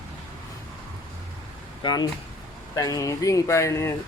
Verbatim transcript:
การแต่งวิ่งไปนี่